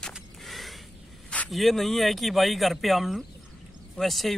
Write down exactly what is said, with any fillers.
ये नहीं है कि भाई घर पे हम वैसे ही